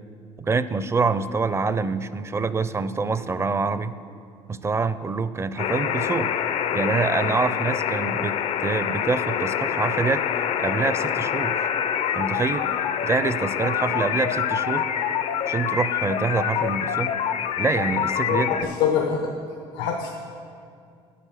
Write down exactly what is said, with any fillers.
وكانت مشهورة على مستوى العالم، مش مش هقول لك بس على مستوى مصر أو العالم العربي، مستوى العالم كله. كانت حفلات أم كلثوم. يعني أنا أنا أعرف ناس كانت بت... بتاخد تذكرة الحفلة ديت قبلها بست شهور. أنت متخيل؟ بتحجز تذكرة حفلة قبلها بست شهور عشان تروح تحضر حفلة أم كلثوم؟ لا يعني الست ديت.